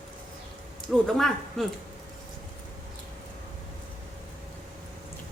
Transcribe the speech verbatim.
รูดลงมา